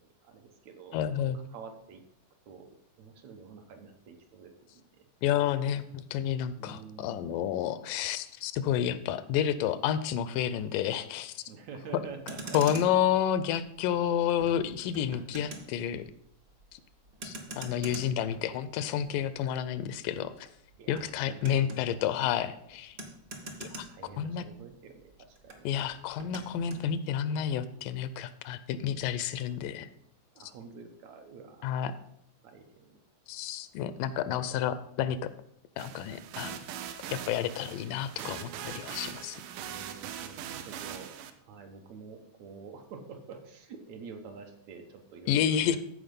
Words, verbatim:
あれですけど、うんうん。関わっていくと面白い世の中になっていきそうですよね。いやーね、本当になんうーか、あん。のーすごいやっぱ出るとアンチも増えるんで、ここの逆境を日々向き合ってるあの友人ら見て本当に尊敬が止まらないんですけど、いやよくタイメンタルと、はい。いや、大変なこんな、仕事ですよね、確かに。いや、こんなコメント見てらんないよっていうのよくやっぱ見たりするんで、あ、本当ですか。うわ、はい。大変。ね、なんかなおさら何か、なんかね、あやっぱやれたらいいなとか思ったりはしますね。うーん、ちょっと、はい、僕もこう襟を正してちょっといろいいえろいえいえ。